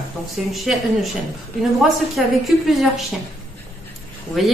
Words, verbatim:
Donc c'est une, chien, une chienne, une brosse qui a vécu plusieurs chiens. Vous voyez,